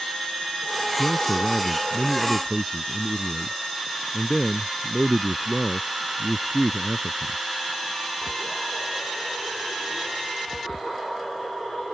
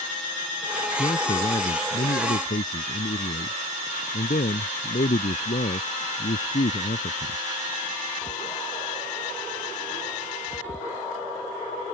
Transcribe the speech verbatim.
He also ravaged many other places in Italy, and then, loaded with wealth, withdrew to Africa.